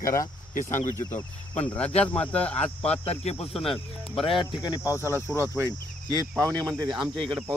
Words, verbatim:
करा हे सांगू इच्छितो. पण राज्यात मात्र आज पाच तारखेपासून बऱ्याच ठिकाणी पावसाला सुरुवात होईल. हे पाहुणे म्हणते आमच्या इकडे पाऊस